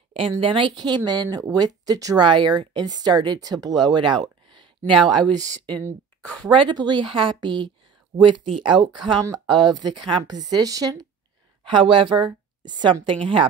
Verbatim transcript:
And then I came in with the dryer and started to blow it out. Now, I was incredibly happy with the outcome of the composition. However, something happened.